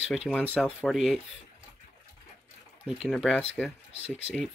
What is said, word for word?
fifty-one South forty-eighth, Lincoln, Nebraska, six eight